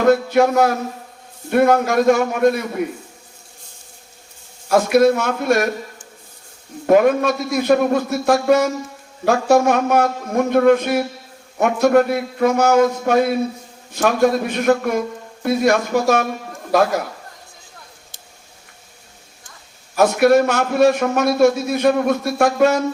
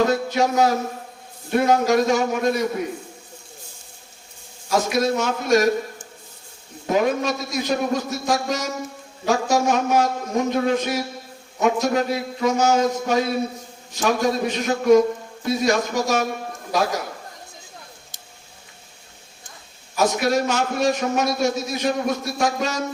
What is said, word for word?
Chairman দুই নং Garidaha model UP. আজকের এই মাহফিলের বরেণ্য অতিথি হিসেবে উপস্থিত থাকবেন ডাক্তার মোহাম্মদ মঞ্জুর রশিদ, অর্থোপেডিক ট্রমা ও স্পাইন সার্জারি বিশেষজ্ঞ, পিজি হাসপাতাল, ঢাকা। আজকের এই মাহফিলের সম্মানিত অতিথি হিসেবে উপস্থিত থাকবেন